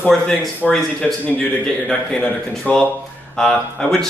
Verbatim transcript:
Four things, four easy tips you can do to get your neck pain under control. Uh, I would